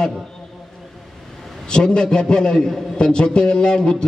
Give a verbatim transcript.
சொந்த கப்பலை தன் சொத்தை எல்லாம்